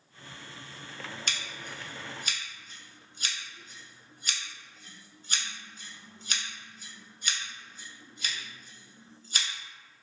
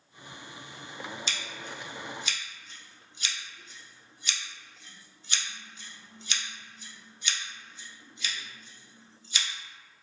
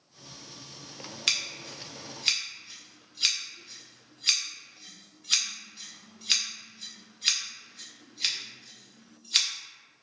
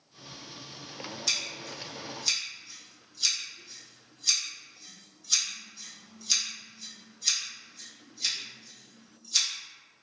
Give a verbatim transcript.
(no speech)